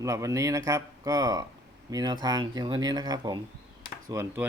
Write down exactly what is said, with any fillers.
สำหรับวันนี้นะครับก็มีแนวทางเพียงเท่านี้นะครับผมส่วนตัว